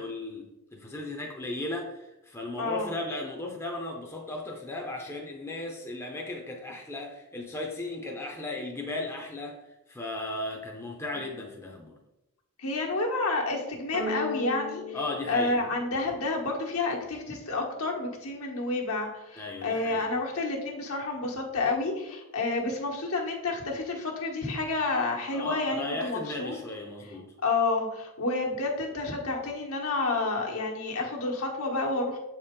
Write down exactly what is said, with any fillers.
الفاسيلتي هناك قليله، فالموضوع في دهب، لا الموضوع في دهب انا اتبسطت اكتر في دهب عشان الناس، الاماكن كانت احلى، السايت سينج كان احلى، الجبال احلى، فكان ممتعه جدا في دهب برضه. هي نويبع استجمام قوي يعني. اه دي آه حقيقه. عن دهب، دهب برضو فيها اكتيفيتيز اكتر بكتير من نويبع. ايوه دي آه حقيقه. انا روحت الاتنين بصراحة انبسطت قوي. آه بس مبسوطة ان انت اختفيت الفترة دي في حاجة حلوة، اه يعني كنت ريحت دماغي مبسوط. شويه، مظبوط. اه وبجد انت شجعتني ان انا يعني اخد الخطوة بقى واروح